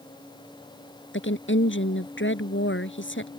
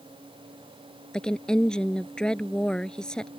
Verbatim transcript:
Like an engine of dread war, he set